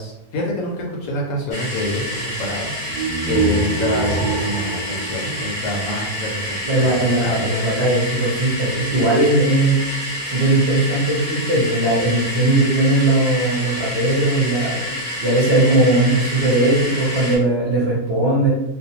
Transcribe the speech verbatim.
Fíjate que nunca escuché las canciones de ellos separadas. Sí, claro, está más pero la trata de cosita, igual es muy interesante que la elección que tienen los raperos y a veces hay como momentos súper épicos cuando le responden.